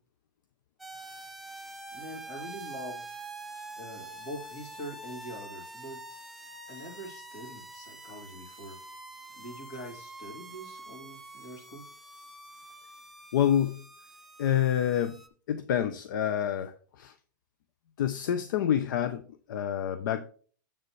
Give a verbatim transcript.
Man, I really love uh, both history and geography, but I never studied psychology before. Did you guys study this on your school? Well, uh, it depends. Uh, the system we had uh, back